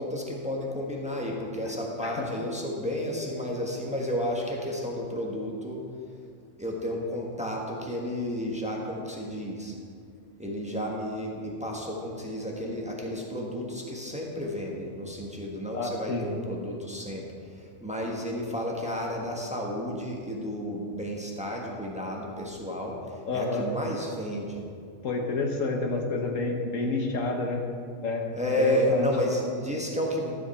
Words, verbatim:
outras que podem combinar aí, porque essa parte aí eu sou bem assim, mais assim, mas eu acho que a questão do produto, eu tenho um contato que ele já, como que se diz, ele já me, me passou, como que se diz, aquele, aqueles produtos que sempre vendem, no sentido, não que ah, você vai ter um produto sempre, mas ele fala que a área da saúde e do bem-estar, de cuidado pessoal, ah, é a que mais vende. Pô, interessante, tem umas coisas bem, bem nichadas, né? É, é, não, mas diz que é o que